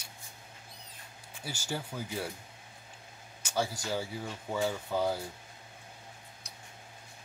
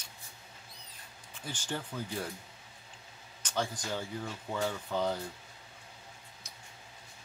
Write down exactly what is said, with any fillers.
it's definitely good. Like I said, I give it a four out of five.